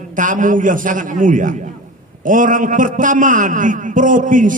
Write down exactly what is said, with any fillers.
tamu yang sangat mulia, orang pertama di provinsi